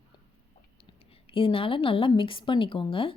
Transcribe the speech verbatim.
இதனால் நல்லா மிக்ஸ் பண்ணிக்கோங்க.